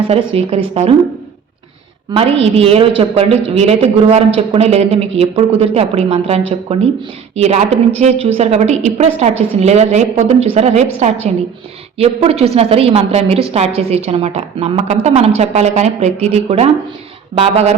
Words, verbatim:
సరే స్వీకరిస్తారు. మరి ఇది ఏ రోజు చెప్పుకోండి, వీలైతే గురువారం చెప్పుకోండి, లేదంటే మీకు ఎప్పుడు కుదిరితే అప్పుడు ఈ మంత్రాన్ని చెప్పుకోండి. ఈ రాత్రి నుంచే చూసారు కాబట్టి ఇప్పుడే స్టార్ట్ చేసింది, లేదా రేపు పొద్దున్న చూసారా రేపు స్టార్ట్ చేయండి. ఎప్పుడు చూసినా సరే ఈ మంత్రాన్ని మీరు స్టార్ట్ చేసేయచ్చు అనమాట. నమ్మకంతో మనం చెప్పాలి, కానీ ప్రతిదీ కూడా బాబా గారు